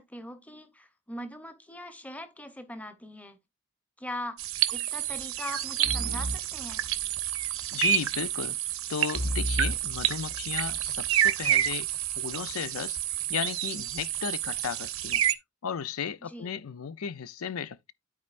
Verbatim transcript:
सकते हो कि मधुमक्खियां शहद कैसे बनाती हैं? क्या इसका तरीका आप मुझे समझा सकते हैं? जी बिल्कुल। तो देखिए, मधुमक्खियाँ सबसे पहले फूलों से रस यानी कि नेक्टर इकट्ठा करती हैं और उसे जी, अपने मुंह के हिस्से में रखती हैं।